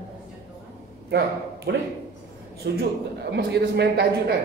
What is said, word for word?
Nah, boleh? Sujud, masa kita sembang tahajud kan?